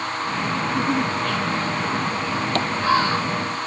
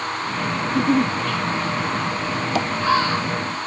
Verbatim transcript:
(no speech)